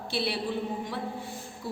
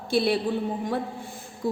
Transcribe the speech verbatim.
कि ले गुल मोहम्मद